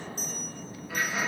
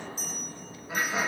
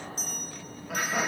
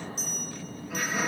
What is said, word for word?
(no speech)